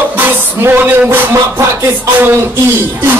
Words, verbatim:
This morning with my pockets on E.